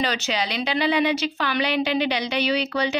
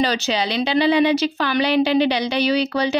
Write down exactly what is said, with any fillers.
Note చేయాలి. Internal ఎనర్జీకి formula ఏంటంటే డెల్టా యూ ఈక్వల్ టు